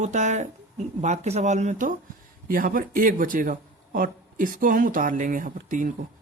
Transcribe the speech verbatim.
होता है भाग के सवाल में, तो यहाँ पर एक बचेगा और इसको हम उतार लेंगे यहाँ पर तीन को।